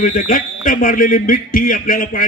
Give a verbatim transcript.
घट्ट मारलेली मिठी आपल्याला